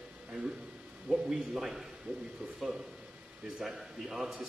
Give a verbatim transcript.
And what we like, what we prefer, is that the artist